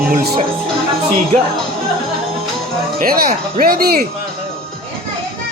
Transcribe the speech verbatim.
Mulsa. Siga. Ayan na, ready!